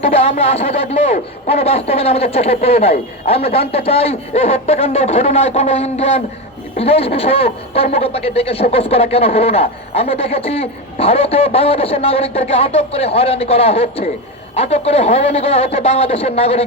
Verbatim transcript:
তবে আমরা আশা জাগলেও কোনো বাস্তবায়ন আমাদের চোখে পড়ে নাই। আমরা জানতে চাই এই হত্যাকাণ্ডের ঘটনায় কোনো ইন্ডিয়ান বিদেশ বিষয়ক কর্মকর্তাকে ডেকে শোকজ করা কেন হলো না? আমরা দেখেছি ভারতে বাংলাদেশের নাগরিকদেরকে আটক করে হয়রানি করা হচ্ছে আটক করে হয়রানি করা হচ্ছে বাংলাদেশের নাগরিক